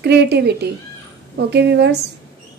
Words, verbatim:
creativity. Okay viewers,